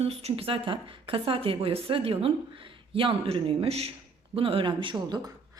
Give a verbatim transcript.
Çünkü zaten Casati boyası Dion'un yan ürünüymüş. Bunu öğrenmiş olduk.